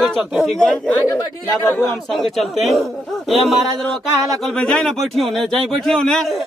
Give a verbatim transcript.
चलते हैं, ठीक है बाबू, हम संगे चलते हैं। ये महाराज का हला कल में जाए ना, बैठी होने जाए बैठी होने